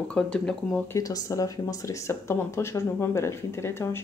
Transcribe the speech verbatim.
أقدم لكم مواقيت الصلاة في مصر السبت ثمانية عشر نوفمبر ألفين وثلاثة وعشرين.